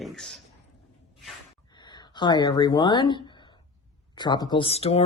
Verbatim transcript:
Thanks. Hi everyone. Tropical storm